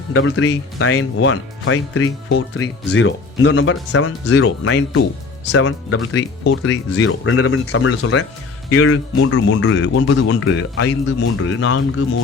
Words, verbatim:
Double three nine one five three four three zero. இன்னொரு number seven zero nine two seven double three four three zero. ரெண்டு number தமிழில் சொல்கிறேன். ஏழு மூன்று மூன்று ஒன்பது ஒன்று ஐந்து மூன்று நான்கு மூன்று